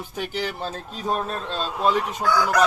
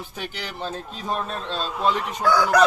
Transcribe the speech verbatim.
থেকে মানে কি ধরনের কোয়ালিটি সম্পন্ন